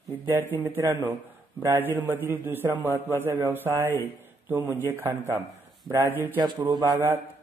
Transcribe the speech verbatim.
विद्यार्थी मित्रांनो, ब्राझीलमधील दुसरा महत्वाचा व्यवसाय आहे तो म्हणजे खाणकाम. ब्राझीलच्या पूर्व भागात